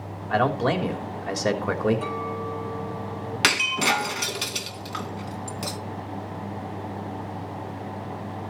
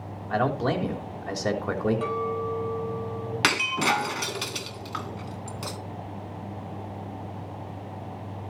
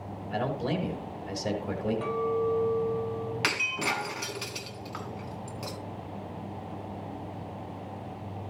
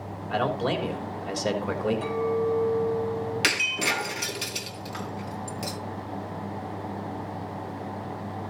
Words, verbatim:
I don't blame you, I said quickly.